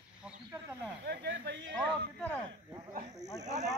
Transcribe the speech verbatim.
किधर चलना है? ओ किधर है?